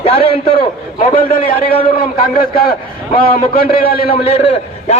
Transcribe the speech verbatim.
ಯಾರೇ ಅಂತರು ಮೊಬೈಲ್ದಲ್ಲಿ ಯಾರಿಗಾದ್ರು ನಮ್ಮ ಕಾಂಗ್ರೆಸ್ ಮುಖಂಡರಿಗಾಗಲಿ ನಮ್ಮ ಲೀಡರ್